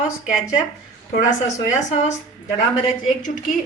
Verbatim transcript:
sauce, ketchup, थोड़ा सा soya sauce, दड़ा मिर्च एक चुटकी